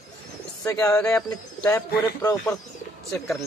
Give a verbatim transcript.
इससे क्या होगा, अपनी टैप पूरे प्रॉपर चेक कर